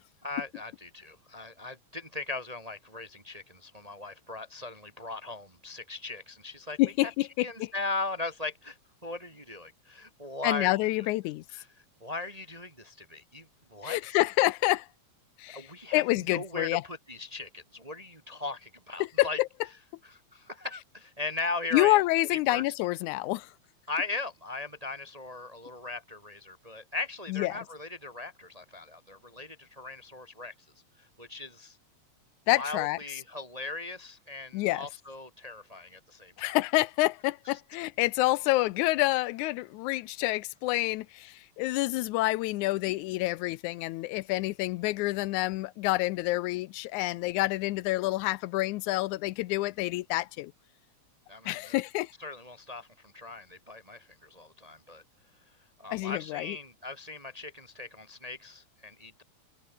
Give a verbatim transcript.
I, I do too. I, I didn't think I was gonna like raising chickens when my wife brought suddenly brought home six chicks, and she's like, "We got chickens now," and I was like, "What are you doing? Why And now are they're you your babies. Why are you doing this to me? You what? We It have was good for nowhere to you. put these chickens. What are you talking about?" Like, and now here You I are am, raising twenty-first. dinosaurs now. I am. I am a dinosaur, a little raptor raiser, but actually they're not Yes. related to raptors. I found out they're related to Tyrannosaurus rexes, which is That mildly tracks. hilarious and Yes. also terrifying at the same time. It's also a good, uh, good reach to explain. This is why we know they eat everything, and if anything bigger than them got into their reach and they got it into their little half a brain cell that they could do it, they'd eat that too. I mean, it certainly won't stop them from trying. They bite my fingers all the time, but um, I've right? seen I've seen my chickens take on snakes and eat them.